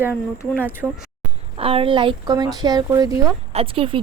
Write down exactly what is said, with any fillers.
যারা নতুন আছো আর লাইক কমেন্ট শেয়ার করে দিও আজকের ভিডিও।